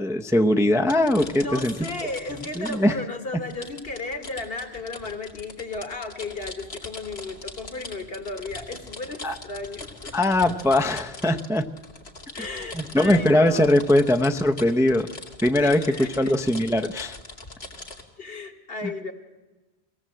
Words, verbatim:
¿Seguridad o qué te No sentís? sé, es que te lo juro, no sé, o sea, yo sin querer, de la nada, tengo la mano metida y yo, ah, ok, ya, yo estoy como en mi momento confort y me voy quedando dormida. Es súper extraño. Ah, pa. No me Ay, esperaba esa no. respuesta, me ha sorprendido. Primera vez que escucho algo similar. Ay, no.